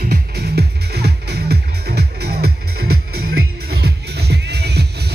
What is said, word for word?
(no speech)